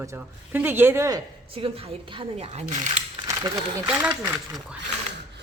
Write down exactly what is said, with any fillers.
거죠. 근데 얘를 지금 다 이렇게 하느냐? 아니에요. 내가 보기엔 잘라주는 게 좋을 것 같아요.